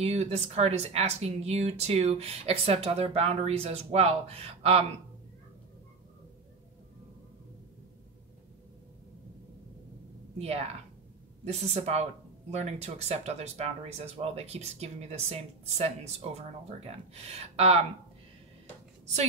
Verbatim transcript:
You, this card is asking you to accept other boundaries as well. Um, yeah, this is about learning to accept others' boundaries as well. They keep giving me the same sentence over and over again. Um, so